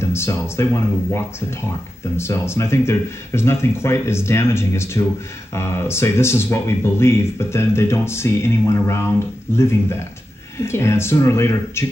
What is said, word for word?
themselves. They want to walk the talk themselves. And I think there, there's nothing quite as damaging as to uh, say this is what we believe, but then they don't see anyone around living that. Yeah. And sooner or later,